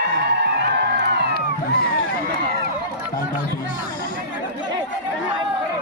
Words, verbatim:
Time by